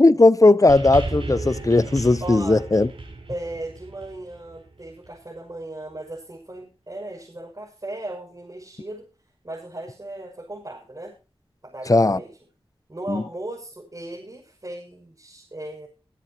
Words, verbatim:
E qual foi o cardápio que essas crianças Olha, fizeram? é, de manhã teve o café da manhã, mas assim foi. Era, eles fizeram café, ovinho mexido, mas o resto é, foi comprado, né? Padaria Tá. mesmo. No almoço, ele fez.